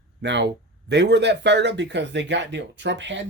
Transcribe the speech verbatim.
Now, they were that fired up because they got, you know, Trump had